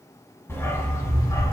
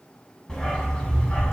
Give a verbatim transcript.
(no speech)